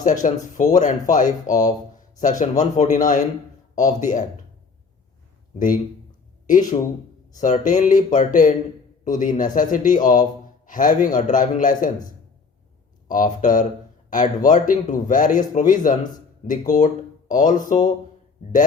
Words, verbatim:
sections four and five of section one forty-nine of the Act. The issue certainly pertained to the necessity of having a driving license. After adverting to various provisions, the court also